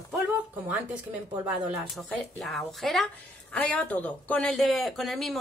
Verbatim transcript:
polvo, como antes que me he empolvado la, la ojera. Ahora ya va todo con el, de, con el mismo